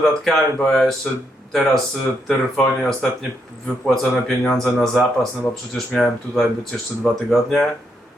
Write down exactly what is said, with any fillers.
Dodatkami, bo ja jeszcze teraz Terraformie ostatnie wypłacone pieniądze na zapas, no bo przecież miałem tutaj być jeszcze dwa tygodnie.